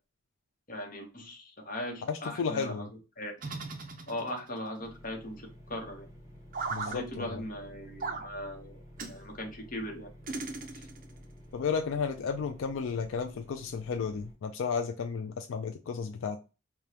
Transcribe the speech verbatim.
يعني بُص عاش عاش طفولة أحلى حلوة. لحظات حياته، آه أحلى لحظات حياته مش هتتكرر يعني، يا ريت بالضبط الواحد والله. ما ما يعني ما كانش كبر يعني. طب ايه رأيك ان احنا نتقابل ونكمل الكلام في القصص الحلوة دي؟ انا بصراحة عايز اكمل اسمع بقية القصص بتاعتك.